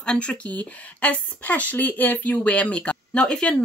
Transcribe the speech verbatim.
and tricky, especially if you wear makeup. Now, if you're